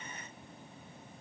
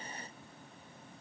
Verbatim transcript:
(no speech)